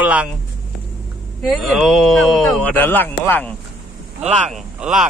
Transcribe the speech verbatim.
Lang. Oh, ada lang, lang, lang, lang.